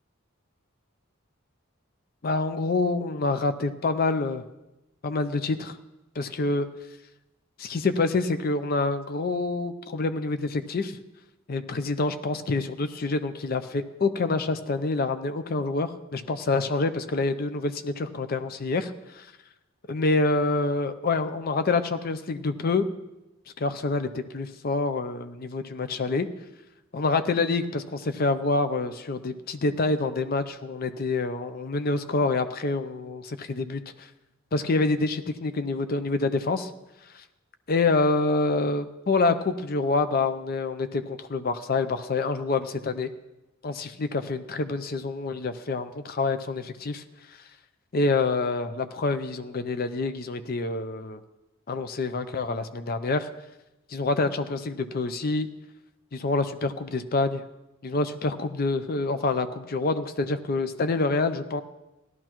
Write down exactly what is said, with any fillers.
Bah, en gros, on a raté pas mal, euh, pas mal de titres parce que ce qui s'est passé, c'est qu'on a un gros problème au niveau de l'effectif. Et le président, je pense qu'il est sur d'autres sujets, donc il a fait aucun achat cette année, il a ramené aucun joueur. Mais je pense que ça va changer parce que là, il y a deux nouvelles signatures qui ont été annoncées hier. Mais euh, ouais, on a raté la Champions League de peu, parce qu'Arsenal était plus fort euh, au niveau du match aller. On a raté la Ligue parce qu'on s'est fait avoir euh, sur des petits détails dans des matchs où on était, euh, on menait au score et après on, on s'est pris des buts parce qu'il y avait des déchets techniques au niveau de, au niveau de la défense. Et euh, pour la Coupe du Roi, bah, on est- on était contre le Barça et le Barça est injouable cette année. Hansi Flick a fait une très bonne saison, il a fait un bon travail avec son effectif. Et euh, la preuve, ils ont gagné la Ligue, ils ont été euh, annoncés vainqueurs la semaine dernière. Ils ont raté la Champions League de peu aussi. Ils ont la Super Coupe d'Espagne. Ils ont la Super Coupe de, euh, enfin la Coupe du Roi. Donc c'est-à-dire que cette année, le Real, je pense.